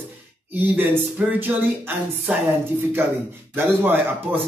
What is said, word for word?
even spiritually and scientifically. That is why a person